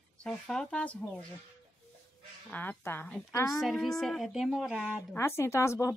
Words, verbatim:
Só falta as rosas. Ah, tá. É porque ah. o serviço é, é demorado. Ah, sim. Então as borboletas